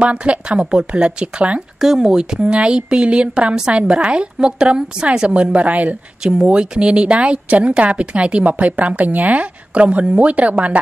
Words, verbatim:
ban thệ tham một bột phật chỉ kháng cứ mùi ngày pi liên pram sai bãi một trâm sai sầm mền bãi chỉ mùi kia ni đai chấn ca bị ngày thì mọc hay pram cành nhá gồm hình mũi tơ bàn